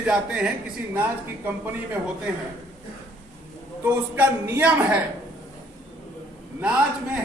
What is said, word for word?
जाते हैं, किसी नाच की कंपनी में होते हैं तो उसका नियम है, नाच में